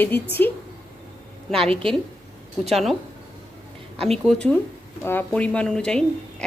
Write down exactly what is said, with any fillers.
দিয়ে দিচ্ছি নারকেল কুচানো। আমি কচুর পরিমাণ অনুযায়ী